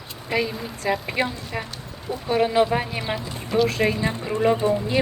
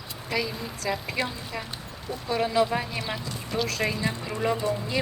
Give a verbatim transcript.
Tajemnica piąta. Ukoronowanie Matki Bożej na Królową Nieba.